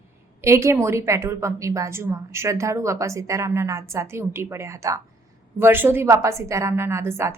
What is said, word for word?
એ કે મોરી પેટ્રોલ પંપની બાજુમાં શ્રદ્ધાળુ બાપા સીતારામના નાદ સાથે ઉમટી પડ્યા હતા. વર્ષોથી બાપા સીતારામના નાદ સાથે